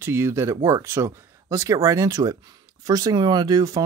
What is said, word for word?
to you that it worked. So let's get right into it. First thing we want to do, phone